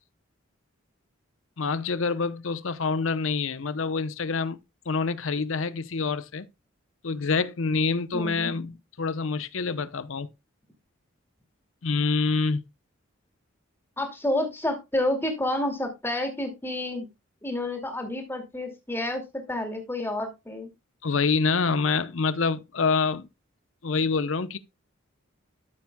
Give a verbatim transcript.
Mark Zuckerberg तो उसका founder नहीं है, मतलब वो इंस्टाग्राम उन्होंने खरीदा है किसी और से। तो एग्जैक्ट नेम तो मैं हम्म। थोड़ा सा मुश्किल है बता पाऊँ। हम्म। आप सोच सकते हो कि कौन हो सकता है, क्योंकि इन्होंने तो अभी परचेज किया है, उससे पहले कोई और थे। वही ना, मैं मतलब अ, वही बोल रहा हूँ कि